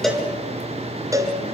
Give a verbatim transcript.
(no speech)